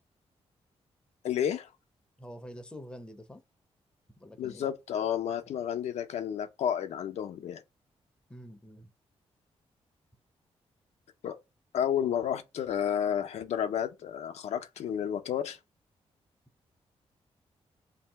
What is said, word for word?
ليه؟ هو فيلسوف غاندي ده صح؟ ولا كان ايه؟ بالظبط، اه مهاتما غاندي ده كان قائد عندهم يعني. امم. أول ما رحت آه، حيدراباد، آه، خرجت من المطار